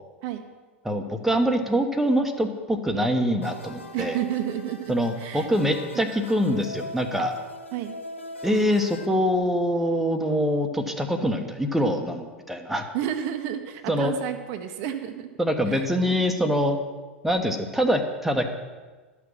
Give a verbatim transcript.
はい。あの僕あんまり東京の人っぽくないなと思って、その僕めっちゃ聞くんですよ。なんか、はい。えー、そこの土地高くないみたいな、いくらなのみたいな。あ、そ関西の、っぽいです。そうなんか別に、その、なんていうんですか、ただただ